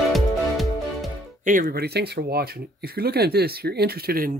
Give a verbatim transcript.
Hey everybody, thanks for watching. If you're looking at this, you're interested in